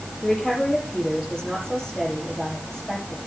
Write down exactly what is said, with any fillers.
The recovery of Peters was not so steady as I had expected.